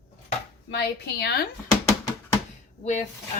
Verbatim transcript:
my pan with